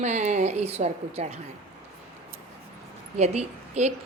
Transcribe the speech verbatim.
मैं ईश्वर को चढ़ाएं। यदि एक